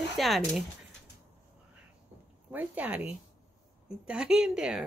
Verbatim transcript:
Where's Daddy? Where's Daddy? Daddy in there.